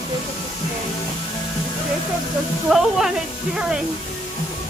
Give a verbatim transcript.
Jacob is slow. Jacob the slow one is cheering.